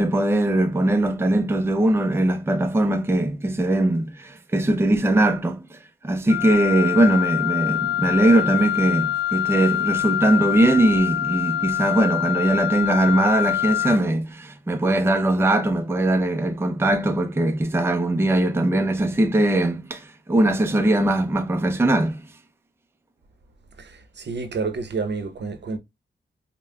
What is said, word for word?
de poder poner los talentos de uno en las plataformas que, que se ven, que se utilizan harto. Así que bueno, me, me, me alegro también que, que esté resultando bien, y, y quizás bueno, cuando ya la tengas armada la agencia me, me puedes dar los datos, me puedes dar el, el contacto, porque quizás algún día yo también necesite una asesoría más, más profesional. Sí, claro que sí, amigo. Cuen, cuen